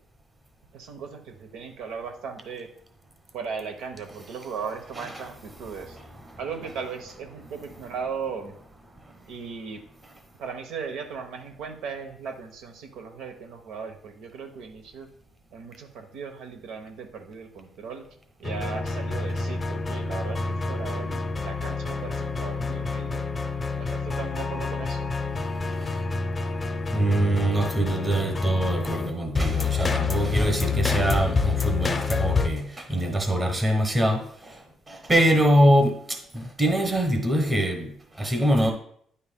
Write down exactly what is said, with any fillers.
Son cosas que se tienen que hablar bastante fuera de la cancha, porque los jugadores toman estas actitudes. Algo que tal vez es un poco ignorado y para mí se debería tomar más en cuenta es la tensión psicológica que tienen los jugadores, porque yo creo que Vinicius en muchos partidos ha literalmente perdido el control y ha salido del sitio, y la verdad es que fuera de la cancha me parece que está muy difícil. ¿No estás totalmente de acuerdo con eso? Mm, no estoy del todo de acuerdo contigo. O sea, tampoco quiero decir que sea un futbolista como que intenta sobrarse demasiado, pero tiene esas actitudes que, así como no